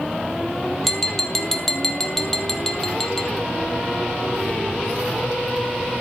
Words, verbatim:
(no speech)